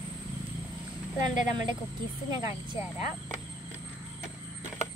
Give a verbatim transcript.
അതുകൊണ്ട് നമ്മുടെ കുക്കീസ് ഞാൻ കാണിച്ചു തരാം.